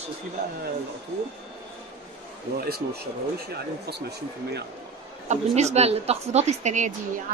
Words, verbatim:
في بقى العطور اللي هو اسمه الشراويشي عليهم خصم عشرين في المية. طب بالنسبه للتخفيضات السنه دي